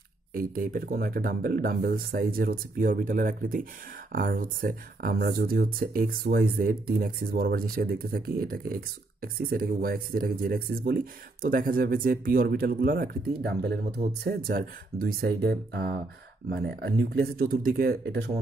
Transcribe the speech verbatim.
এই টাইপের কোনো একটা ডাম্বেল, ডাম্বেল সাইজের হচ্ছে পি অরবিটালের আকৃতি। আর হচ্ছে আমরা যদি হচ্ছে এক্স ওয়াই জেড তিন অ্যাক্সিস বরাবর জিনিসটাকে দেখতে থাকি, এটাকে এক্স অ্যাক্সিস, এটাকে ওয়াই অ্যাক্সিস, এটাকে জেড অ্যাক্সিস বলি, তো দেখা যাবে যে পি অরবিটালগুলোর আকৃতি ডাম্বেলের মতো হচ্ছে, যার দুই সাইডে মানে নিউক্লিয়াসের চতুর্দিকে এটা সমান